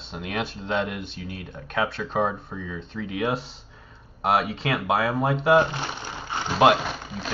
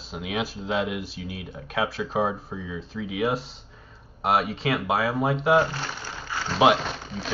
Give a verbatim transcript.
And the answer to that is you need a capture card for your three D S. Uh, you can't buy them like that, but you can